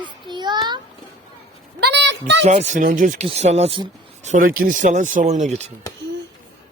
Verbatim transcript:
İstiyor. Ben ayaktan Güzelsin. Önce ikisi sallansın. Sonra ikiniz sallansın. Sonra oyuna geçelim.